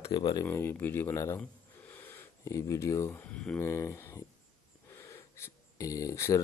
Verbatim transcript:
के बारे में भी वीडियो बना रहा हूँ। ये वीडियो में शेयर